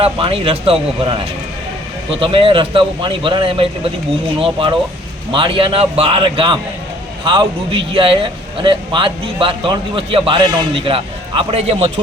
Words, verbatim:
પાણી રસ્તા ઉપર ભરાણા તો તમે રસ્તા ઉપર પાણી ભરાણા એમાં એટલી બધી બૂમું ન પાડો. માળિયાના બાર ગામ હાવ ડૂબી ગયા અને પાંચ દી બાર ત્રણ દિવસથી આ બારે નોંધ નીકળ્યા. આપણે જે મચ્છુ